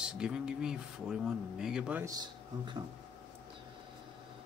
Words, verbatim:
It's giving, giving me forty-one megabytes. How come?